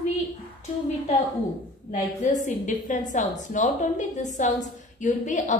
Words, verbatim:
V two beta U. Like this in different sounds. Not only this sounds, you will be